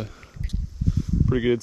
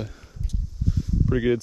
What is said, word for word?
Pretty good